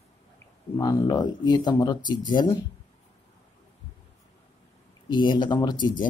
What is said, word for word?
मान लो ये तुम चिजेल ये तुम चिजेल